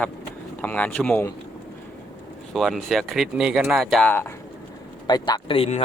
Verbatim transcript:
ครับทำงานชั่วโมงส่วนเสียคริสนี่ก็น่าจะไปตักดินครับ